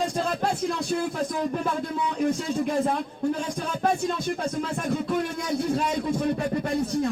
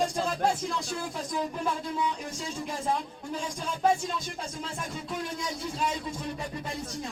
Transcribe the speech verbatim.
On ne restera pas silencieux face au bombardement et au siège de Gaza. On ne restera pas silencieux face au massacre colonial d'Israël contre le peuple palestinien.